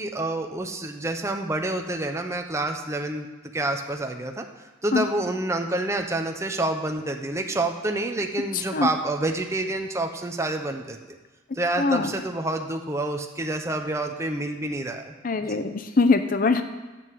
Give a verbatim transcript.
अ, उस जैसे हम बड़े होते गए ना, मैं क्लास इलेवेंथ के आस-पास आ गया था, तो हुँ। तब उन अंकल ने अचानक से शॉप बंद कर दी। लाइक शॉप तो नहीं, लेकिन जो अच्छा, पाप वेजिटेरियन शॉप्स हैं सारे बंद कर दिए। तो यार अच्छा। तब से तो बहुत दुःख हुआ, उसके जैसा अभी और कोई मिल भी नहीं रहा है। अरे! ये तो बड़ा